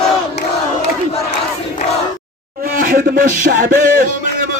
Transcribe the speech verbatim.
الله اكبر عاصفه واحد مش شعبين